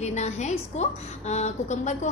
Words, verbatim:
लेना है इसको कुकम्बर को